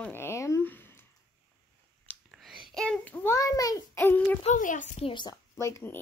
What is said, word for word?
name. And why am I, and you're probably asking yourself, like me,